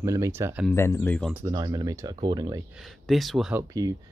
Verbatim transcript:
millimeter and then move on to the nine millimeter accordingly. This will help you